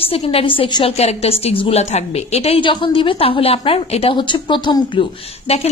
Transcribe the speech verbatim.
Secondary sexual characteristics গুলা থাকবে, এটাই যখন দিবে তাহলে আপনার এটা হচ্ছে প্রথম ক্লু। দেখেন